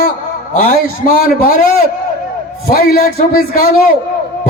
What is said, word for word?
Ayushman Bharat five lakhs rupees కాదు